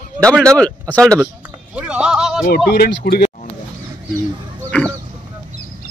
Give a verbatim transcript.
double double असाल double वो two runs कुडिगा